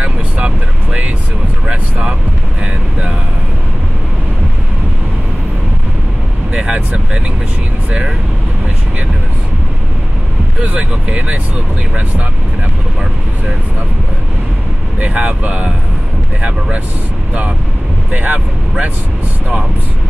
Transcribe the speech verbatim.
We stopped at a place. It was a rest stop, and uh, they had some vending machines there in Michigan. It was it was like okay, a nice little clean rest stop. You could have little barbecues there and stuff. But they have uh, they have a rest stop. They have rest stops